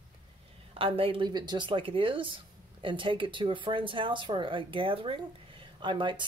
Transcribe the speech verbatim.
I may leave it just like it is and take it to a friend's house for a gathering. I might